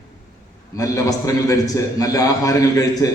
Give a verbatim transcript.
നല്ല വസ്ത്രങ്ങൾ ധരിച്ച് നല്ല ആഹാരങ്ങൾ കഴിച്ച്